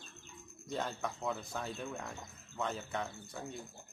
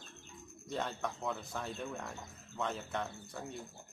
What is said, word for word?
vì ai bạc qua được sai tới với ai vài giờ cả mình chẳng như